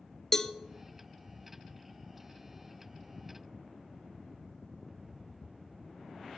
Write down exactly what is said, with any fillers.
(no speech)